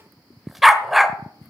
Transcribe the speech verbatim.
(no speech)